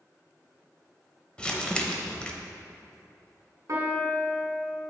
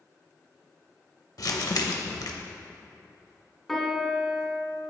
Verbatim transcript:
(no speech)